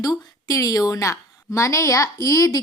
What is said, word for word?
ತಿಳಿಯೋಣ. ಮನೆಯ ಈ